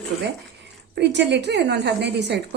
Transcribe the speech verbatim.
ಇಟ್ಕೊಂಡಿರ್ತದೆ. ಫ್ರಿಜ್ಜಲ್ಲಿ ಇಟ್ಟರೆ ಇನ್ನೊಂದು ಹದಿನೈದು ದಿವಸ ಇಟ್ಕೊಂಡು